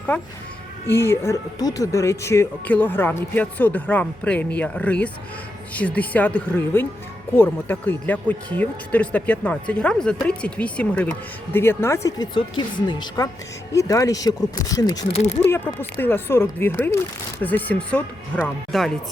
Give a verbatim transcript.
І тут, до речі, кілограм і п'ятсот грам премія рис, шістдесят гривень. Корму такий для котів, чотириста п'ятнадцять грам за тридцять вісім гривень, дев'ятнадцять відсотків знижка. І далі ще крупу пшеничний булгур я пропустила, сорок дві гривні за сімсот грам. Далі